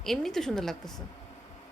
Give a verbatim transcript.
এমনি তো সুন্দর লাগতেছে।